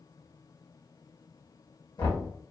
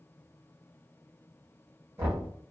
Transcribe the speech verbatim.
(no speech)